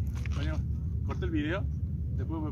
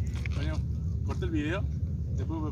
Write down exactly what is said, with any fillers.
Coño, corta el video. Después